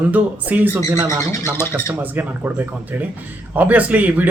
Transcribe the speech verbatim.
ಒಂದು ಸಿಹಿ ಸುದ್ದಿನ ನಾನು ನಮ್ಮ ಕಸ್ಟಮರ್ಸ್ಗೆ ನಾನು ಕೊಡಬೇಕು ಅಂತೇಳಿ. ಆಬ್ವಿಯಸ್ಲಿ ಈ ವಿಡಿಯೋ